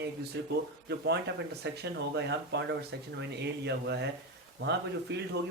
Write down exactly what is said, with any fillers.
एक दूसरे को जो पॉइंट ऑफ इंटरसेक्शन होगा, यहाँ पॉइंट ऑफ इंटरसेक्शन मैंने ए लिया हुआ है, वहाँ पे जो फील्ड होगी